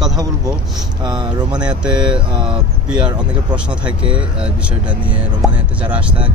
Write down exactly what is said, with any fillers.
কথা বলবো রোমানিয়াতে পিআর অনেকের প্রশ্ন থাকে বিষয়টা নিয়ে রোমানিয়াতে যারা আসতে